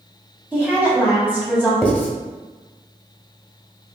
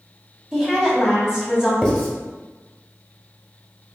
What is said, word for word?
He had at last resolved